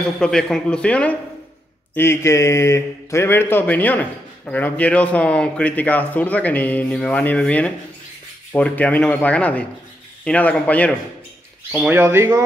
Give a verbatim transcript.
sus propias conclusiones y que estoy abierto a opiniones. Lo que no quiero son críticas absurdas que ni, ni me van ni me vienen, porque a mí no me paga nadie. Y nada, compañeros, como ya os digo,